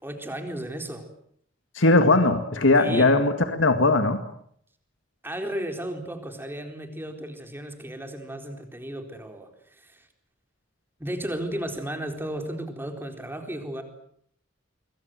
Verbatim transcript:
Ocho años en eso. ¿Sigues jugando? Es que ya, ya Y mucha gente no juega, ¿no? ha regresado un poco, o sea, le han metido actualizaciones que ya lo hacen más entretenido, pero de hecho las últimas semanas he estado bastante ocupado con el trabajo y he jugado